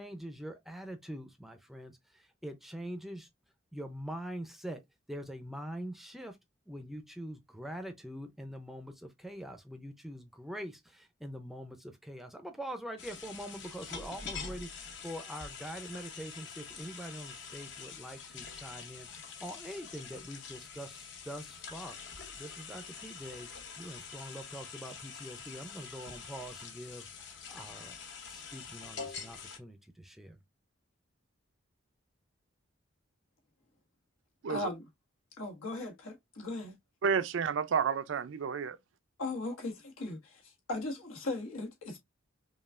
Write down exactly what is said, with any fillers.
changes your attitudes, my friends. It changes your mindset. There's a mind shift when you choose gratitude in the moments of chaos, when you choose grace in the moments of chaos. I'm going to pause right there for a moment because we're almost ready for our guided meditation. If anybody on the stage would like to chime in on anything that we've discussed thus far. This is Doctor P J. You're in Strong Love Talks about P T S D. I'm going to go on pause and give our speaking on this an opportunity to share. Um, oh, go ahead, Pat. Go ahead. Go ahead, Sharon. I talk all the time. You go ahead. Oh, okay. Thank you. I just want to say it, it's